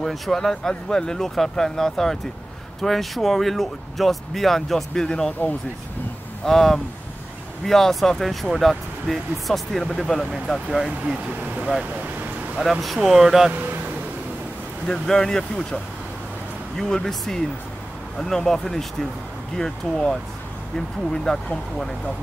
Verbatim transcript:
We ensure as well the local planning authority to ensure we look just beyond just building out houses. Mm-hmm. um, we also have to ensure that the, the sustainable development that we are engaging in right now. And I'm sure that in the very near future you will be seeing a number of initiatives geared towards improving that component of